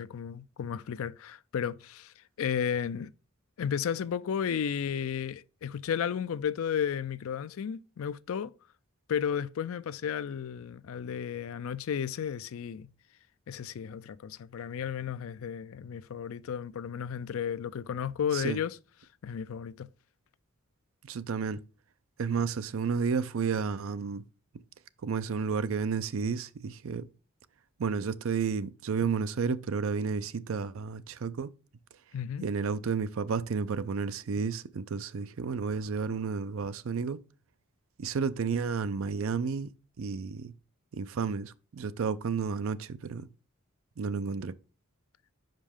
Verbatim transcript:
cómo, cómo explicar, pero eh, empecé hace poco y escuché el álbum completo de Microdancing, me gustó, pero después me pasé al, al de anoche y ese sí, ese sí es otra cosa. Para mí al menos es de mi favorito, por lo menos entre lo que conozco de Sí, ellos, es mi favorito. yo también. Es más, hace unos días fui a, am, ¿cómo es? A un lugar que venden C Ds y dije, bueno, yo estoy, yo vivo en Buenos Aires, pero ahora vine de visita a Chaco y Ujú. en el auto de mis papás tiene para poner C Ds, entonces dije, bueno, voy a llevar uno de Babasónicos y solo tenían Miami y Infames. Yo estaba buscando anoche, pero no lo encontré.